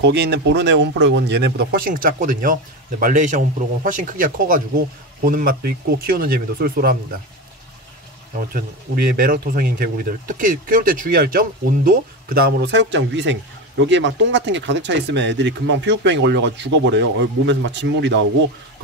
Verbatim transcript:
거기 있는 보르네오 홈프로그는 얘네보다 훨씬 작거든요. 근데 말레이시아 홈프로그는 훨씬 크기가 커가지고 보는 맛도 있고 키우는 재미도 쏠쏠합니다. 아무튼 우리의 매력토성인 개구리들, 특히 키울 때 주의할 점, 온도, 그 다음으로 사육장 위생. 여기에 막 똥 같은 게 가득 차 있으면 애들이 금방 피부병이 걸려가지고 죽어버려요. 몸에서 막 진물이 나오고